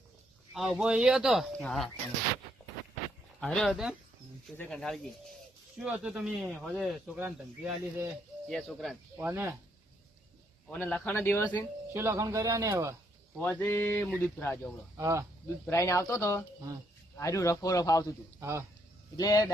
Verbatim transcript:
આ ઉભો એ હતો. હા હારે હતો એમ. શું કંટાળજી શું હતું તમે હવે છોકરાને ધમકી આલી છે? એ છોકરા કોને કોને લખાણના દિવસે શું લખાણ કર્યા ને? હવે હોજે હું દૂધ ભરાવા જાઉં. હા દૂધ ભરાઈને આવતો હતો. હા આર્યું રફો રફ આવતું હતું. હા એટલે